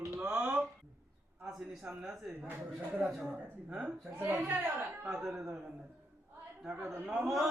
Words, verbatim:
আসেনি সামনে আছে হ্যাঁ হাতের দরকার নেই ঢাকা দাও নম